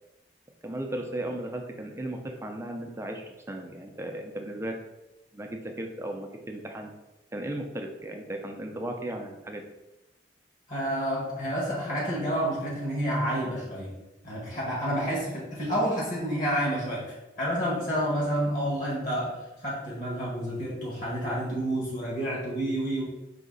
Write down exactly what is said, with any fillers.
كمان الدراسية أول ما دخلت كان إيه المختلف عنها إن أنت عِشت في ثانوي؟ يعني أنت أنت بالنسبة لك لمّا جيت ذاكرت أو أمّا جيت امتحنت، كان إيه المختلف؟ يعني أنت كان انطباعك إيه عن الحاجات دي؟ آآ هي بس حاجات الجامعة مشكلتها إن هي عايمة شوية، أنا باح أنا باحس في ال في الأول حسيت إن هي عايمة شوية، يعني مثلًا في ثانوي مثلًا آه والله أنت خدت المنهج وذاكرت وحليت عليه دروس وراجعت و، و، و.